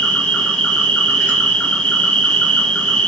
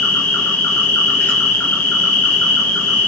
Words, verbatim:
(no speech)